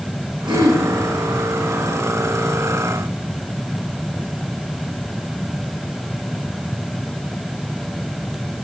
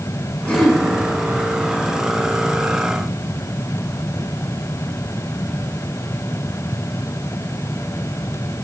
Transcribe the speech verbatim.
(no speech)